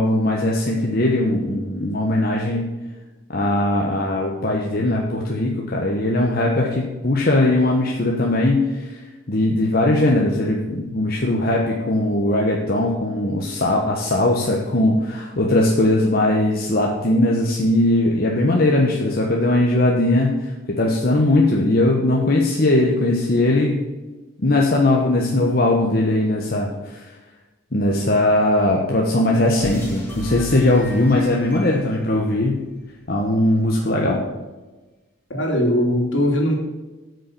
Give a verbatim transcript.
o mais recente dele, um, uma homenagem a, ao país dele, né, Porto Rico, cara. Ele, ele é um rapper que puxa aí uma mistura também de, de vários gêneros. Ele mistura o rap com o reggaeton, com o sal, a salsa, com outras coisas mais latinas, assim, e é bem maneira a mistura, só que eu dei uma enjoadinha, porque estava estudando muito, e eu não conhecia ele, conheci ele nessa nova, nesse novo álbum dele aí, nessa, nessa produção mais recente. Não sei se você já ouviu, mas é bem maneiro também para ouvir, é um músico legal. Cara, eu tô ouvindo